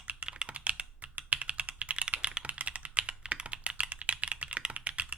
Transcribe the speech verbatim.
(no speech)